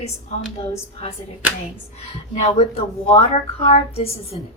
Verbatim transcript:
on those positive things. Now with the water card, this is an